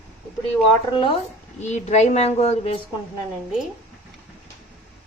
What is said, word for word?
ఇప్పుడు ఈ వాటర్లో ఈ డ్రై మ్యాంగో వేసుకుంటున్నానండి.